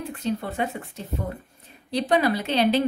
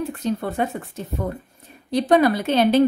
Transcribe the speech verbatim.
sixteen fours are sixty-four. இப்போ நம்மளுக்கு ending